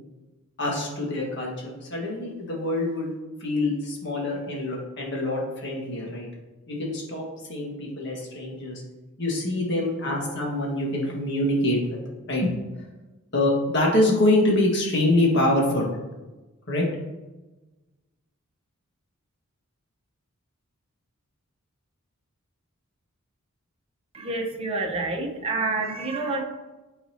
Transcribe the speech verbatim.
us to their culture, suddenly the world would feel smaller and, lo- and a lot friendlier, right? You can stop seeing people as strangers. You see them as someone you can communicate with, right? Uh, that is going to be extremely powerful, correct? Yes, you are right. And you know,